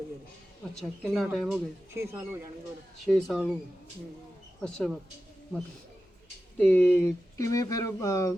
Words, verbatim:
ਅੱਛਾ ਕਿੰਨਾ ਟਾਈਮ ਹੋ ਗਿਆ? ਛੇ ਸਾਲ ਹੋ ਜਾਣਗੇ ਹੋਰ। ਛੇ ਸਾਲ ਹੋ ਗਏ। ਅੱਛਾ ਮਤਲਬ ਤੇ ਕਿਵੇਂ ਫਿਰ